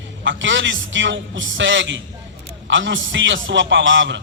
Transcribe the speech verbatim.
Aqueles que o, o seguem, anuncia a sua palavra.